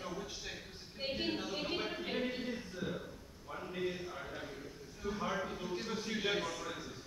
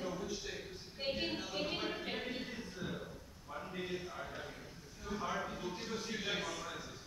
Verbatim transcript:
which day? eighteen, eighteen to twenty. It is uh, one day. It's too hard to do. Procedure conferences.